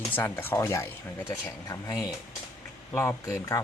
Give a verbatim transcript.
สั้นแต่ข้อใหญ่มันก็จะแข็งทำให้รอบเกินเก้า